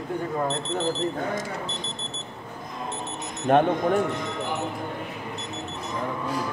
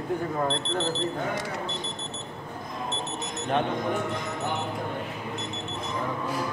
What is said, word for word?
Lalo po rin.